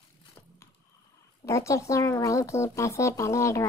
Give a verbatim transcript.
दो चरखियाँ मंगवाई थी, पैसे पहले एडवांस